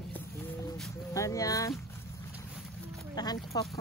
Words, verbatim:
Kalian tahan pokok.